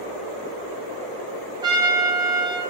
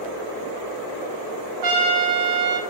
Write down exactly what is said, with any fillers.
(no speech)